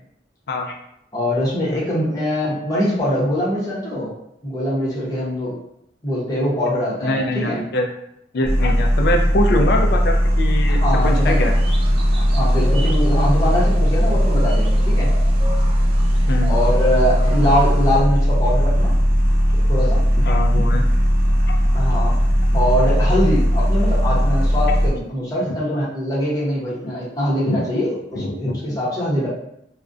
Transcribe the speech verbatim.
हाँ। और उसमें एक अ, मरीच पाउडर, गोला मरीच जानते हो? गोला मरीच करके हम लोग बोलते हैं, वो पाउडर आता नहीं है, नहीं ठीक है। यार, ये ये तो नहीं है, तो मैं पूछ लूंगा दुकानदार से कि हाँ इसका हाँ, कुछ है क्या। तुम हाँ बिल्कुल, तुम हाँ दुकानदार से पूछ लेना, वो तुम्हें बता देंगे, ठीक है। हम्म। और अ, लाल लाल मिर्च का पाउडर रखना थोड़ा सा। हाँ वो है। हाँ, और हल्दी अपने मतलब आ- स्वाद के अनुसार, जितना तुम्हें लगे कि नहीं भाई इतना इतना हल्दी देना चाहिए, उस उसके हिसाब से हल्दी रख।